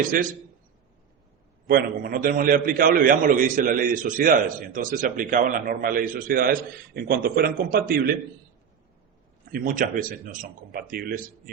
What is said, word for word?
veces, bueno, como no tenemos ley aplicable, veamos lo que dice la ley de sociedades. Y entonces se aplicaban las normas de la ley de sociedades en cuanto fueran compatibles, y muchas veces no son compatibles.